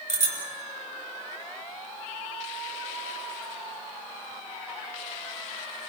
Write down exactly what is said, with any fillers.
(no speech)